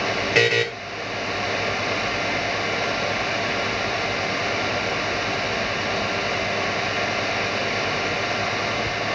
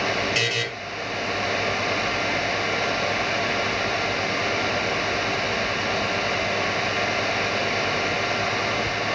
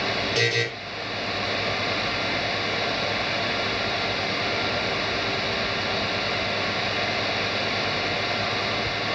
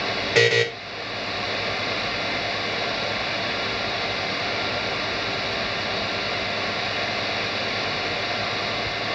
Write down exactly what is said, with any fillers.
(no speech)